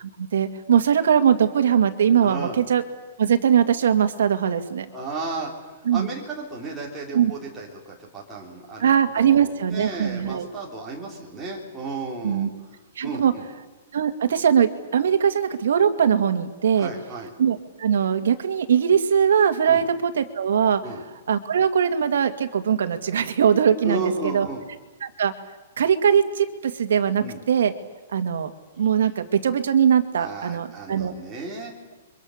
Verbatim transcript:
で、もうそれからもうどっぷりはまって、今はもうケチャもう絶対に私はマスタード派ですね。ああ、アうん。メリカだとね、大体両うん。方出たりとかってパターンあるけああ、ありますど、よね。はいね、マスはい。タード合いますよね。うーん。うん。いやでも、うんうん。あ私あのアメリカじゃなくてヨーロッパの方に行って、はいはい。もうあの逆にイギリスはフうん。ライドポテトは、うん。あ、これはこれでまだ結構文化の違いで驚きなんでうんすけど、なんうん。かカリカリチップスではなくうん。て、あのもうなんかべちょべちょになったあのああ、あのあのね。